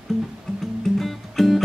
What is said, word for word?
(no speech)